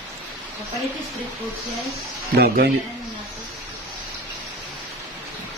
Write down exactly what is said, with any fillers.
Kapalit yung street food siya. Gagawin.